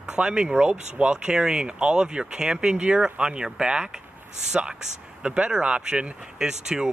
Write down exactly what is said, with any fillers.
Climbing ropes while carrying all of your camping gear on your back sucks. The better option is to